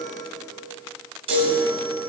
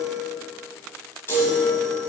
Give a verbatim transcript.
(no speech)